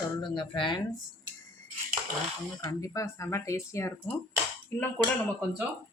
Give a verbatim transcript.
சொல்லுங்கள் ஃப்ரெண்ட்ஸ். கண்டிப்பாக செம்ம டேஸ்டியாக இருக்கும். இன்னும் கூட நம்ம கொஞ்சம்